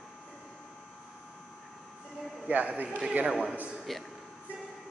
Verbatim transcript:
Yeah, the beginner ones. Yeah.